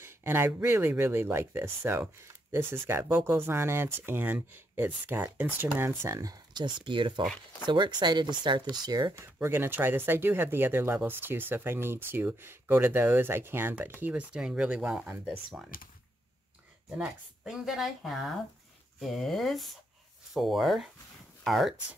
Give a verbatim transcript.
And I really, really like this. So this has got vocals on it, and it's got instruments, and just beautiful. So we're excited to start this year. We're going to try this. I do have the other levels too, so if I need to go to those, I can, but he was doing really well on this one. The next thing that I have is for art,